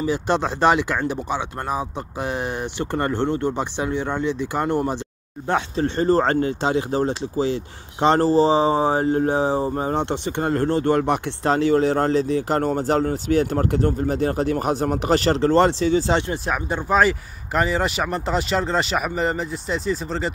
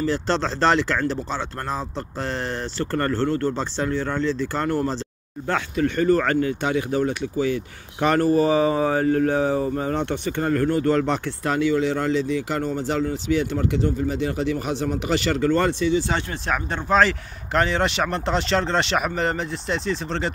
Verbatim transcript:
يتضح ذلك عند مقارنة مناطق سكن الهنود والباكستان والإيرانيين الذي كانوا وما زالوا. البحث الحلو عن تاريخ دولة الكويت، كانوا مناطق سكن الهنود والباكستاني والإيراني الذين كانوا وما زالوا نسبيا يتمركزون في المدينة القديمة خاصة منطقة الشرق. الوالد سيد يوسف هاشم السي أحمد الرفاعي كان يرشح منطقة الشرق، رشح مجلس تأسيس فرقة